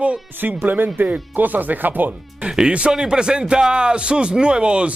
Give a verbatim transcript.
simplemente cosas de Japón. Y Sony presenta sus nuevos